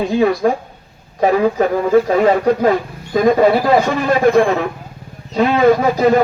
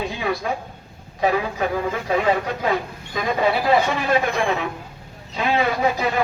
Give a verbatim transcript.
ही योजना कार्यान्वित करण्यामध्ये काही हरकत नाही. त्याने पॉझिटिव्ह असं लिहिलंय त्याच्यामध्ये ही योजना केल्या